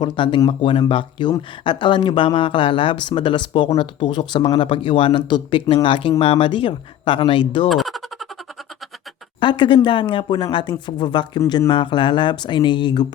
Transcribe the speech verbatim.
importanteng makuha ng vacuum. At alam nyo ba mga kalalabs, madalas po ako natutusok sa mga napag-iwan ng toothpick ng aking mama dear. Takanay do. At kagandahan nga po ng ating pag-vacuum dyan mga kalalabs ay nahihigop